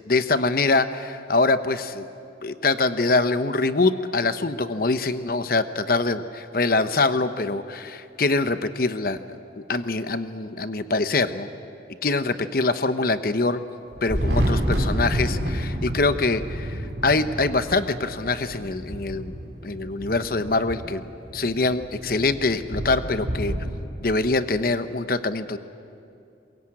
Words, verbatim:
De esta manera, ahora pues tratan de darle un reboot al asunto, como dicen, ¿no? O sea, tratar de relanzarlo, pero quieren repetirla, a mi, a, a mi parecer, ¿no? Y quieren repetir la fórmula anterior, pero con otros personajes, y creo que hay, hay bastantes personajes en el, en, el, en el universo de Marvel que serían excelentes de explotar, pero que deberían tener un tratamiento